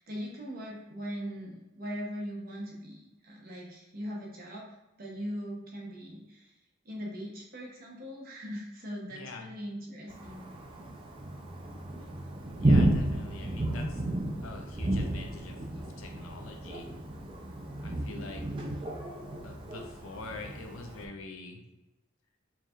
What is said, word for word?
that you can work when wherever you want to be. Uh, like you have a job, but you can be in the beach, for example. So that's Yeah, really interesting. yeah, definitely. I mean, that's a huge advantage of, of technology. I feel like uh, before it was very